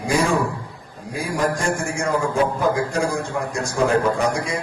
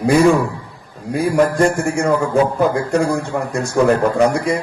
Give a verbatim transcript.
మీరు మీ మధ్య తిరిగిన ఒక గొప్ప వ్యక్తుల గురించి మనం తెలుసుకోలేకపోతున్నాం. అందుకే